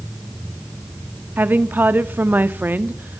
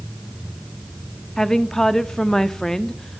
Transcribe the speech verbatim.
Having parted from my friend,